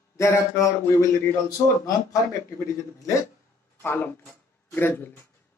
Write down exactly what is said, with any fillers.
Thereafter, we will read also non-farm activities in village farm gradually.